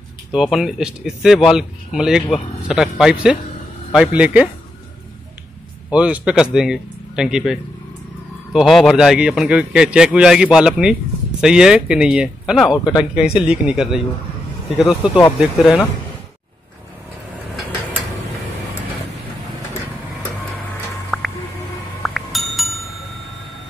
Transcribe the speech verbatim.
तो अपन इससे वॉल मतलब एक सटक पाइप से पाइप लेके और इस पे कस देंगे टंकी पे, तो हवा भर जाएगी, अपन के चेक हो जाएगी वॉल अपनी सही है कि नहीं है, है ना, और टंकी कहीं से लीक नहीं कर रही हो। ठीक है दोस्तों, तो आप देखते रहे ना।